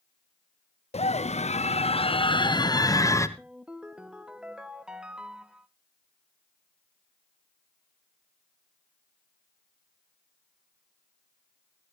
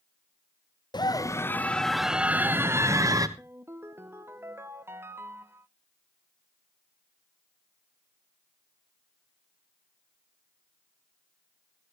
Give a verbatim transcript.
(no speech)